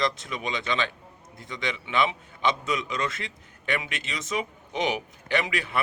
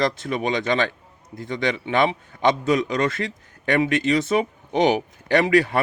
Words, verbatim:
যাচ্ছিল বলে জানায়। ধৃতদের নাম আব্দুল রশিদ, এমডি ইউসুফ ও এমডি